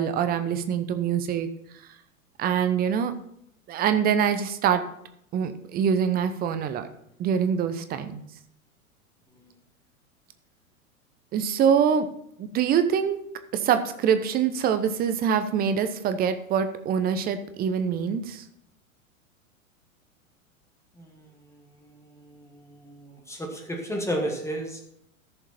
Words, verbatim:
or I'm listening to music, and you know, and then I just start mm, using my phone a lot during those times. So, do you think subscription services have made us forget what ownership even means? Mm, subscription services